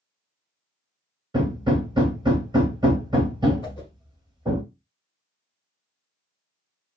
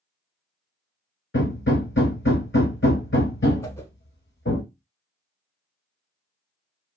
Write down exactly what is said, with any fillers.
(no speech)